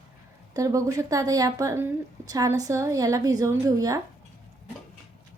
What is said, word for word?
तर बघू शकता आता या पण छान असं याला भिजवून घेऊया.